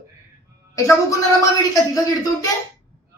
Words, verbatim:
ఎట్లా కూకున్నారమ్మా వీడి ఇట్లా తిట్టుంటే